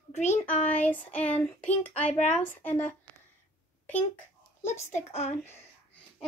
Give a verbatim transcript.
green eyes and pink eyebrows and a pink lipstick on.